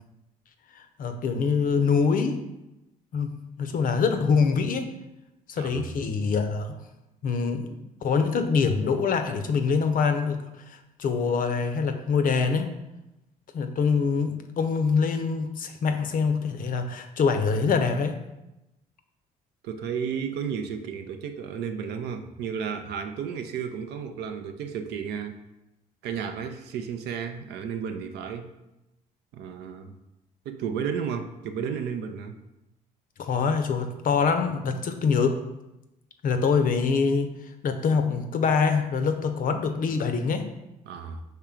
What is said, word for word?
ờ, kiểu như núi. Ừ, nói chung là rất là hùng vĩ ấy. Sau đấy thì ờ, ừm, có những các điểm đỗ lại để cho mình lên tham quan chùa này, hay là ngôi đền ấy. Thế là tôi ông lên xem- mạng xem có thể thấy là chụp ảnh ở đấy rất là đẹp đấy. Tôi thấy có nhiều sự kiện tổ chức ở Ninh Bình lắm không? Như là Hà Anh Tuấn ngày xưa cũng có một lần tổ chức sự kiện à, ca nhạc ấy, si xin xe ở Ninh Bình thì phải. À, cái chùa Bái Đính đúng không? Chùa Bái Đính ở Ninh Bình à. Khó là chùa to lắm, đợt trước tôi nhớ là tôi với đợt tôi học cấp ba ấy, và lớp tôi có được đi Bài Đính ấy. À.